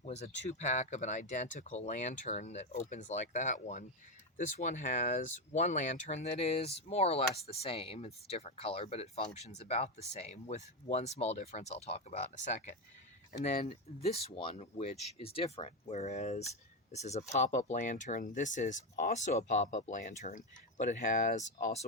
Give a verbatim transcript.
was a two-pack of an identical lantern that opens like that one. This one has one lantern that is more or less the same. It's a different color, but it functions about the same, with one small difference I'll talk about in a second. And then this one, which is different, whereas this is a pop-up lantern. This is also a pop-up lantern, but it has also